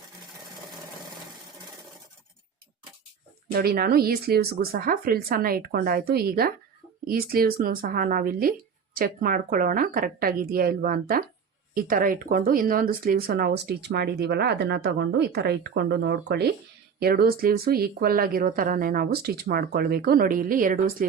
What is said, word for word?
ನೋಡಿ, ನಾನು ಈ ಸ್ಲೀವ್ಸ್ಗೂ ಸಹ ಫ್ರಿಲ್ಸನ್ನು ಇಟ್ಕೊಂಡಾಯಿತು. ಈಗ ಈ ಸ್ಲೀವ್ಸ್ನೂ ಸಹ ನಾವಿಲ್ಲಿ ಚೆಕ್ ಮಾಡ್ಕೊಳ್ಳೋಣ ಕರೆಕ್ಟಾಗಿದೆಯಾ ಇಲ್ವಾ ಅಂತ. ಈ ಥರ ಇಟ್ಕೊಂಡು ಇನ್ನೊಂದು ಸ್ಲೀವ್ಸು ನಾವು ಸ್ಟಿಚ್ ಮಾಡಿದ್ದೀವಲ್ಲ ಅದನ್ನು ತಗೊಂಡು ಈ ಥರ ಇಟ್ಕೊಂಡು ನೋಡ್ಕೊಳ್ಳಿ. ಎರಡೂ ಸ್ಲೀವ್ಸು ಈಕ್ವಲ್ ಆಗಿರೋ ಥರನೇ ನಾವು ಸ್ಟಿಚ್ ಮಾಡ್ಕೊಳ್ಬೇಕು. ನೋಡಿ, ಇಲ್ಲಿ ಎರಡೂ ಸ್ಲೀವ್